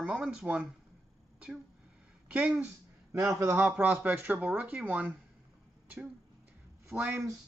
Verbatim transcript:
moments. One, two. Kings. Now for the Hot Prospects triple rookie. One, two. Flames.